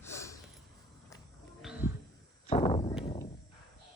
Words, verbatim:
(no speech)